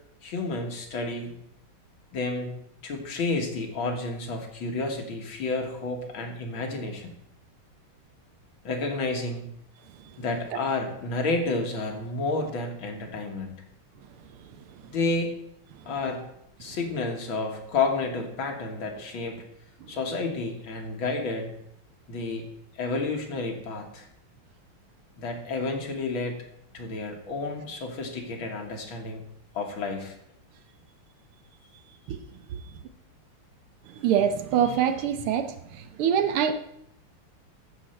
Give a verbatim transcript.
humans study them to trace the origins of curiosity, fear, hope, and imagination, recognizing that our narratives are more than entertainment. They are signals of cognitive pattern that shaped society and guided the evolutionary path that eventually led to their own sophisticated understanding of life. Yes, perfectly said. Even I